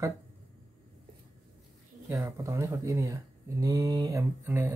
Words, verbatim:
cut ya, potongannya seperti ini ya. Ini